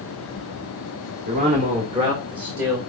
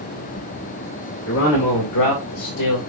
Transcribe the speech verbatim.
Geronimo, drop still.